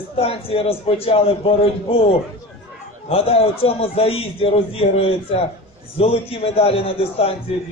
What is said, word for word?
Станції розпочали боротьбу. Гадаю, у цьому заїзді розігруються золоті медалі на дистанції